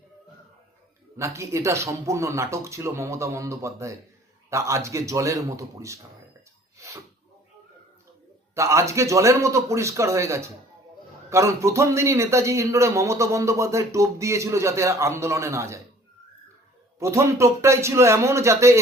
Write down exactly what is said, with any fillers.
নাকি এটা সম্পূর্ণ নাটক ছিল মমতা বন্দ্যোপাধ্যায়ের, তা আজকে জলের মতো পরিষ্কার হয়ে গেছে। তা আজকে জলের মতো পরিষ্কার হয়ে গেছে, কারণ প্রথম দিনই নেতাজি ইন্ডোরে মমতা বন্দ্যোপাধ্যায় টোপ দিয়েছিল যাতে আন্দোলনে না যায়। প্রথম টোপটাই ছিল এমন যাতে